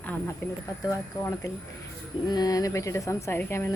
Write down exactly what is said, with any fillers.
ആ എന്നാൽ പിന്നെ ഒരു പത്ത് വാക്ക് ഓണത്തിന് പറ്റിയിട്ട് സംസാരിക്കാമെന്ന്